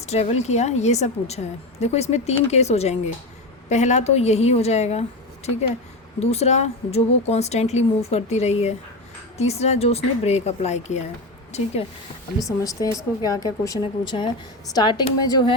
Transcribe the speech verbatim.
Travel किया, ये सब पूछा है। देखो इसमें तीन केस हो जाएंगे। पहला तो यही हो जाएगा, ठीक है। दूसरा जो वो कॉन्स्टेंटली मूव करती रही है। तीसरा जो उसने ब्रेक अप्लाई किया है, ठीक है। अभी समझते हैं इसको क्या क्या क्वेश्चन है पूछा है। स्टार्टिंग में जो है